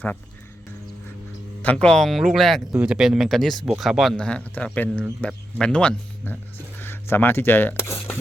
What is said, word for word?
ครับถังกรองลูกแรกคือจะเป็นแมงกานีสบวกคาร์บอนนะฮะจะเป็นแบบแมนนวลนะสามารถที่จะ